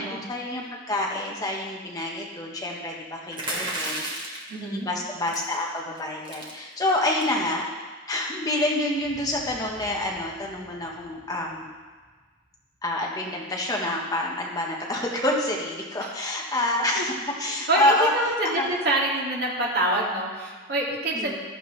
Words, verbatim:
Kung sa'yo yung pagkain, sayang yung ginamit dun, siyempre 'di ba kayo yun, hindi Mhm. basta-basta ang pagbabayad diyan. So ayun na nga, bilang yun yun dun sa tanong na ano, tanong mo na kung, um, ah, ano ba yung temptasyon na parang ano ba napatawad ko yung sarili ko. Ah, Hoy, hindi oo, naman sa oo. necessary na napatawad 'no? Hoy, kasi